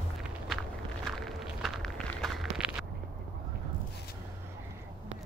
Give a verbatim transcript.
(no speech)